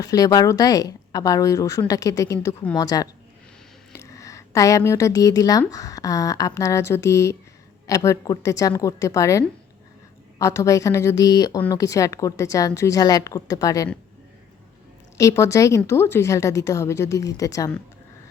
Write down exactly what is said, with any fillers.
ফ্লেভারও দেয়, আবার ওই রসুনটা খেতে কিন্তু খুব মজার। তাই আমি ওটা দিয়ে দিলাম। আপনারা যদি অ্যাভয়েড করতে চান করতে পারেন, অথবা এখানে যদি অন্য কিছু অ্যাড করতে চান চুই ঝাল অ্যাড করতে পারেন। এই পর্যায়ে কিন্তু চুই ঝালটা দিতে হবে যদি দিতে চান।